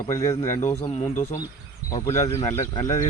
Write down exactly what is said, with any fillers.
കുഴപ്പമില്ലായിരുന്നു. രണ്ട് ദിവസം മൂന്ന് ദിവസം കുഴപ്പമില്ലാതെ നല്ല നല്ല